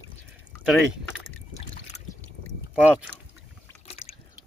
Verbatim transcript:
três, quatro,